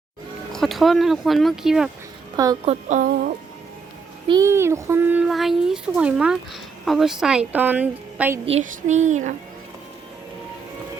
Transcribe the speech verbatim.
ขอโทษนะทุกคนเมื่อกี้แบบเผลอกดออกนี่ทุกคนลายนี้สวยมากเอาไปใส่ตอนไปดิสนีย์นะ